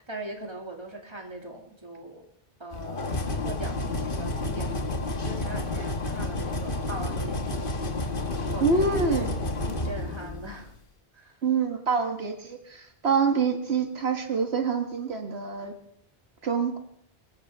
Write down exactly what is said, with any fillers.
但是也可能我都是看那种就呃获奖的那个电影，前两天看了那个《霸王别姬》，嗯，挺震撼的。嗯，《霸王别姬》，《霸王别姬》它是个非常经典的中